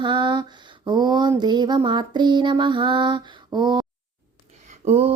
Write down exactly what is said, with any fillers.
ఓం దేవమాత్రే నమః ఓం